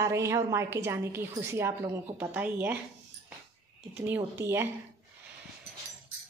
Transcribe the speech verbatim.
आ रहे हैं और मायके जाने की खुशी आप लोगों को पता ही है कितनी होती है।